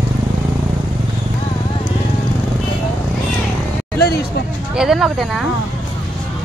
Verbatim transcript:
ఏదైనా ఒకటేనా?